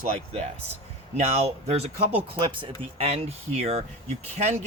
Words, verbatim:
like this. Now, there's a couple clips at the end here. You can get